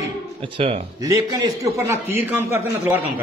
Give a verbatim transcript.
अच्छा, लेकिन इसके ऊपर ना तीर काम करता ना तलवार काम करता।